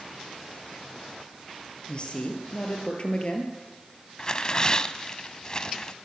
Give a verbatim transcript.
You see? Now to Bertram again.